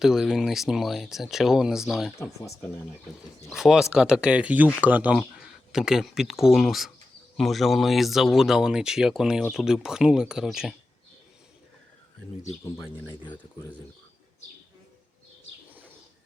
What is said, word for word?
тили він не знімається. Чого, не знаю. Там фаска, мабуть, якась. Фаска така, як юбка, там таке під конус. Може воно із заводу вони, чи як вони його туди впхнули, коротше. А ну йди в комбайні, знайди таку резинку.